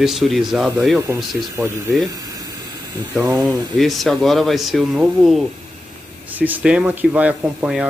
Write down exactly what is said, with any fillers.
pressurizado aí, ó, como vocês podem ver. Então esse agora vai ser o novo sistema que vai acompanhar